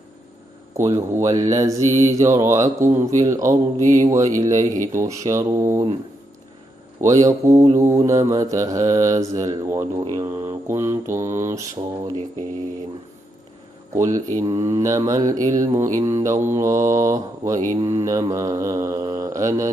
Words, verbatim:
قل هو الذي ذرأكم في الأرض وإليه تحشرون ويقولون متى هذا الوعد إن كنتم صادقين قل إنما العلم عند الله وإنما أنا